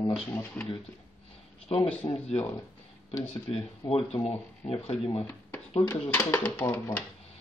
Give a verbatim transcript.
нашим отпугивателем. Что мы с ним сделали? В принципе, вольт ему необходимо столько же, сколько Powerbank.